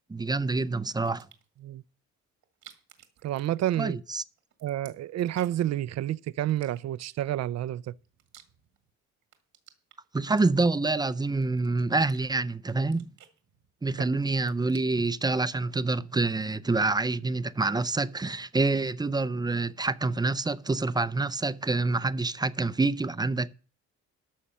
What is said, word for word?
دي جامدة جدا بصراحة. طب عامة كويس. آه، ايه الحافز اللي بيخليك تكمل عشان وتشتغل على الهدف ده؟ الحافز ده والله العظيم أهلي، يعني أنت فاهم، بيخلوني يعني بيقول لي اشتغل عشان تقدر ت- تبقى عايش دنيتك مع نفسك، إيه، تقدر تتحكم في نفسك، تصرف على نفسك، محدش يتحكم فيك، يبقى عندك